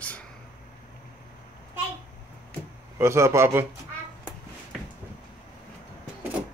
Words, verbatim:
What's up, Papa?